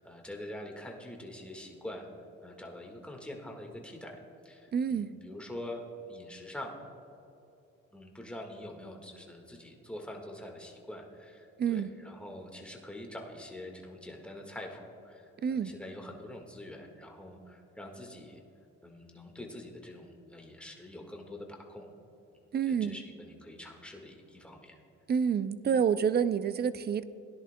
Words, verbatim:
呃，在在家里看剧这些习惯，呃，找到一个更健康的一个替代。嗯，嗯。比如说饮食上，嗯，不知道你有没有就是自己做饭做菜的习惯？对，嗯。然后其实可以找一些这种简单的菜谱，呃，现嗯。在有很多这种资源，然后让自己，嗯，能对自己的这种，呃，饮食有更多的把控。我觉得这是嗯。一个你可以尝试的一一方面。嗯，对，我觉得你的这个提